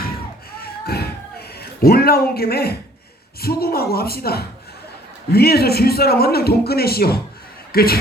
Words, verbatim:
올라온 김에 수금하고 합시다. 위에서 줄 사람 얼른 돈 꺼내시오. 그